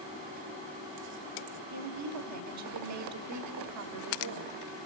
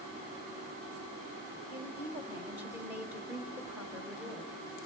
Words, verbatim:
In Engelbrecht they paved a brick-covered road.